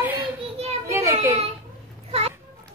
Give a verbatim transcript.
ये देखे